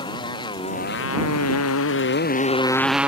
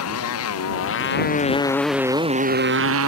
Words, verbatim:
(no speech)